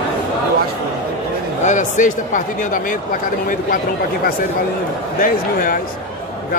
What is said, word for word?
Eu acho que foi. Era sexta partida em andamento, placar de momento quatro a um para quem vai ser, valendo dez mil reais.